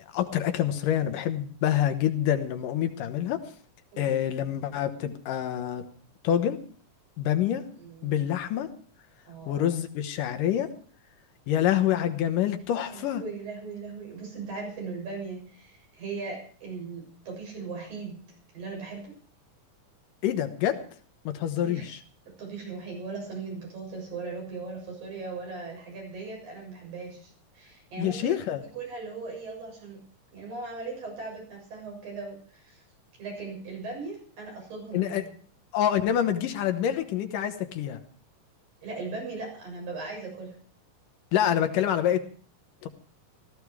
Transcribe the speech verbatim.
اكتر اكله مصريه انا بحبها جدا لما امي بتعملها، آه، لما بتبقى طاجن باميه مم. باللحمه اه. ورز بالشعريه. يا لهوي على الجمال، تحفه. لهوي لهوي لهوي، بص انت عارف انه البامية هي الطبيخ الوحيد اللي انا بحبه. ايه ده بجد؟ ما الطبيخ تهزريش. الطبيخ الوحيد، ولا صينية بطاطس ولا لوبيا ولا فاصوليا ولا الحاجات ديت انا ما بحبهاش. يعني يا ممكن شيخه. اكلها اللي هو ايه، يلا عشان يعني ماما عملتها وتعبت نفسها وكده و... لكن البامية انا اطلبها إن... من بره. اه انما ما تجيش على دماغك ان انت عايز تاكليها. لا البامية لا، انا ببقى عايزة اكلها. لا انا بتكلم على باقي